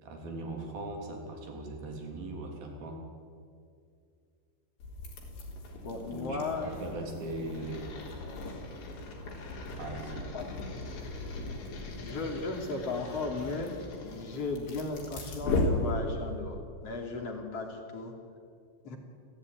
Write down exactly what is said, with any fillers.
À venir en France, à partir aux États-Unis ou à faire quoi? Bon, moi, je vais rester. Je ne sais pas encore, mais j'ai bien l'intention de voyager en Europe. Mais je n'aime pas du tout